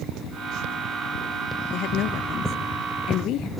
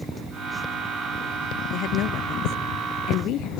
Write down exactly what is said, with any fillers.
They had no weapons, and we had.